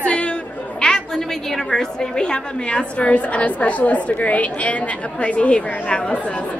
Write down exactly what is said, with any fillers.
So at Lindenwood University, we have a master's and a specialist degree in applied behavior analysis.